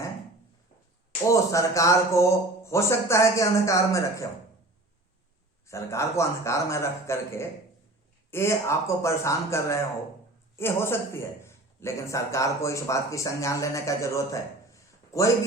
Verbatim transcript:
वो सरकार को हो सकता है कि अंधकार में रखे हो, सरकार को अंधकार में रख करके ये आपको परेशान कर रहे हो, ये हो सकती है। लेकिन सरकार को इस बात की संज्ञान लेने का जरूरत है। कोई भी